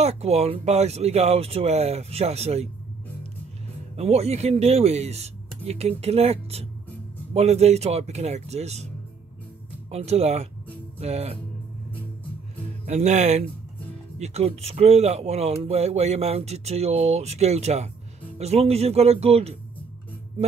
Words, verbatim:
Back one basically goes to our chassis, and what you can do is you can connect one of these type of connectors onto that there, and then you could screw that one on where, where you mount it to your scooter. As long as you've got a good